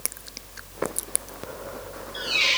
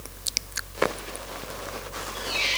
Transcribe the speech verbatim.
(no speech)